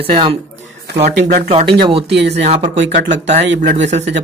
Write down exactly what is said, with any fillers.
जैसे हम clotting blood clotting जब होती है, जैसे यहाँ पर कोई कट लगता है, ये ब्लड वेसल से जब